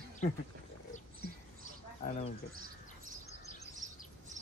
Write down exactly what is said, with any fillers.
Ano mo